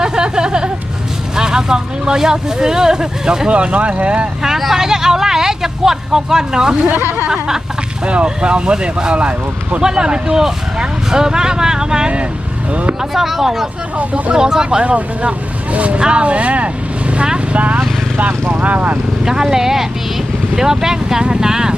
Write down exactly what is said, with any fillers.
เอากล่องนึงเราย่อซื้อๆเราเพื่อเอาน้อยแท้หาไปยังเอาหลายให้จะกดเขาก่อนเนาะไม่เอาไปเอาเมื่อเดียวไปเอาหลายคนเมื่อเลยไปดูเออมาเอามาเอามาเอาซ่อมกล่องตุ๊กตัวซ่อมกล่องให้กล่องนึงเนาะเอาฮะสามสามกล่องห้าพันกันแหละเดี๋ยวว่าแบ่งกันนะ